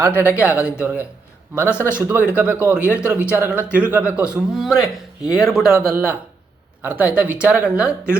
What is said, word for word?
Heart ಅಟ್ಯಾಕೆ ಆಗೋದಿಂತೆ ಅವ್ರಿಗೆ. ಮನಸ್ಸನ್ನು ಶುದ್ಧವಾಗಿ ಇಟ್ಕೋಬೇಕು, ಅವ್ರು ಹೇಳ್ತಿರೋ ವಿಚಾರಗಳನ್ನ ತಿಳ್ಕೋಬೇಕು, ಸುಮ್ಮನೆ ಏರ್ಬಿಟ್ಟೋದಲ್ಲ. ಅರ್ಥ ಆಯ್ತಾ? ವಿಚಾರಗಳನ್ನ ತಿಳ್